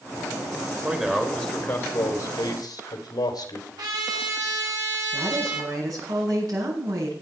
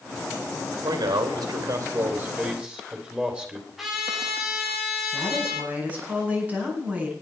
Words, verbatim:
By now, Mister Caswell's face had lost it. That is why it is called a dumb waiter.